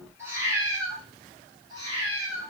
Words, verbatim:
(no speech)